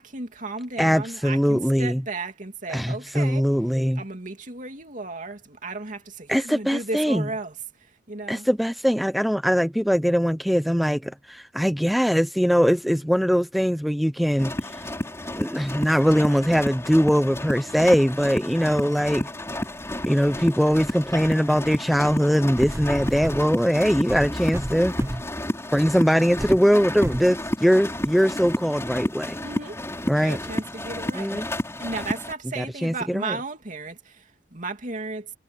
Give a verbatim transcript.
can calm down. Absolutely. I can step back and say, Absolutely. Okay, I'm gonna meet you where you are. I don't have to say, it's the best thing. Or else. You know, it's the best thing. Like I don't, I like people like they don't want kids. I'm like, I guess, you know, it's it's one of those things where you can not really almost have a do-over per se, but you know, like, you know, people always complaining about their childhood and this and that, that. Well, hey, you got a chance to bring somebody into the world the, the, your your so-called right way, right? Now that's not to say anything about my own parents. My parents,